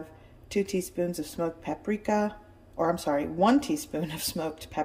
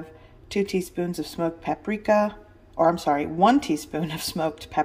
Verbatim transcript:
two teaspoons of smoked paprika, or I'm sorry, one teaspoon of smoked paprika.